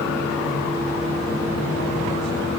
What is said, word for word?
(no speech)